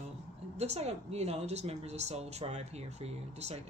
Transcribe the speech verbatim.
It looks like, a, you know, just members of Soul Tribe here for you. Just like